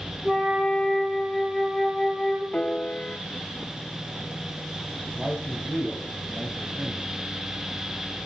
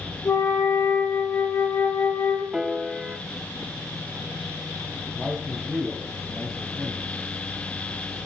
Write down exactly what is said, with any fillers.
Life is real. Life is real.